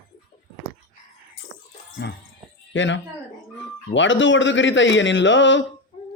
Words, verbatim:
ಏನು ಒಡೆದು ಒಡೆದು ಕರೀತಾ ಇದೆಯಾ ನಿನ್ಲು?